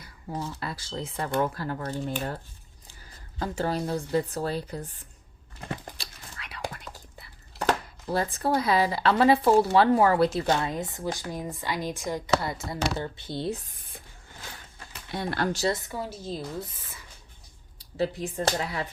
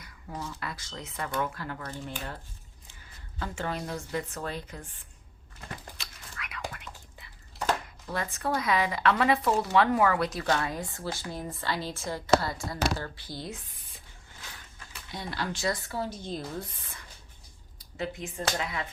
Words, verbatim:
well, actually several kind of already made up. I'm throwing those bits away because I don't want to keep them. Let's go ahead. I'm going to fold one more with you guys, which means I need to cut another piece. And I'm just going to use the pieces that I have